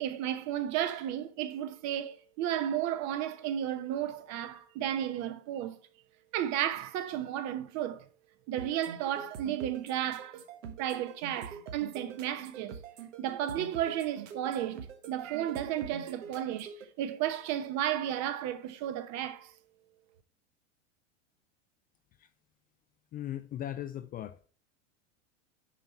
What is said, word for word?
If my phone judged me, it would say, "You are more honest in your notes app than in your post." And that's such a modern truth. The real thoughts live in drafts, private chats, unsent messages. The public version is polished. The phone doesn't judge the polish, it questions why we are afraid to show the cracks. Hmm, that is the part.